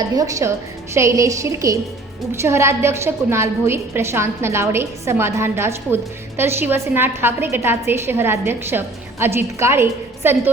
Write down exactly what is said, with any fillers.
अध्यक्ष शैलेश शिर्के, उपशहराध्यक्ष कुणाल भोईर, प्रशांत नलावडे, समाधान राजपूत, तर शिवसेना ठाकरे गटाचे शहराध्यक्ष अजित काळे, संतोष